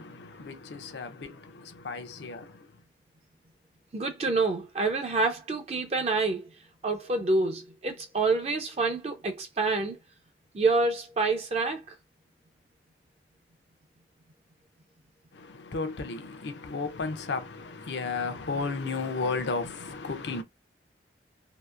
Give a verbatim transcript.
which is a bit spicier. Good to know. I will have to keep an eye out for those. It's always fun to expand your spice rack. Totally, it opens up a whole new world of cooking.